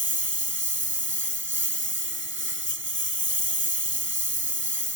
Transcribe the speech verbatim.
(no speech)